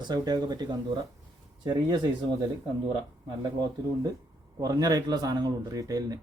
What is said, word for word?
കുട്ടികൾക്ക് പറ്റിയ കന്തൂറ, ചെറിയ സൈസ് മുതൽ കന്തൂറ നല്ല ക്ലോത്തിലും ഉണ്ട്, കുറഞ്ഞ റേറ്റുള്ള സാധനങ്ങളുണ്ട് റീറ്റെയിലിന്.